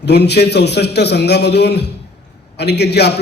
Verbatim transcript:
दोनशे चौसष्ट संघामधून अनिकेतजी आपल्या